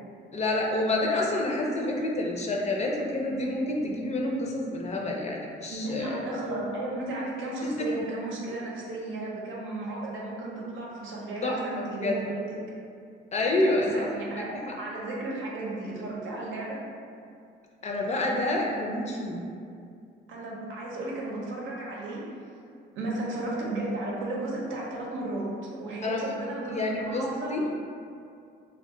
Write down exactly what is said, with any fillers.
لا لا، وبعدين اصلا لاحظت فكرة الشغالات وكده دي ممكن تجيبي منهم قصص بالهبل يعني مش. بالهبل اصلا. ايوه بتقعدي على كام شخصيه وكام مشكله نفسيه بكام عقده ممكن تطلع في شهرين بالظبط مثلا وتجيبيهم في بجد. بيتك. ايوه بس صح يعني معاكي حق. على ذكر الحاجات دي، اتفرجتي على اللعبه؟ انا بقى ده بموت فيه. انا ب- عايزه اقولك انا بتفرج عليه، مثلا اتفرجت بجد على كل جزء بتاع ثلاث مرات، وحياة انا ربنا بجد يعني انا حافظه. بصي